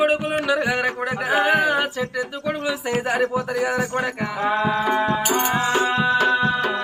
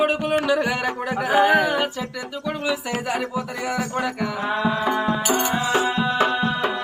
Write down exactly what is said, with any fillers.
కొడుకులు ఉన్నారు కదరా కొడక చెట్టెత్తు కొడుకులు సైదారిపోతారు కదరా కొడక